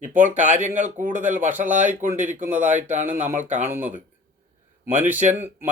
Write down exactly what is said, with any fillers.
ഇപ്പോൾ കാര്യങ്ങൾ കൂടുതൽ വഷളായിക്കൊണ്ടിരിക്കുന്നതായിട്ടാണ് നമ്മൾ കാണുന്നത്. മനുഷ്യൻ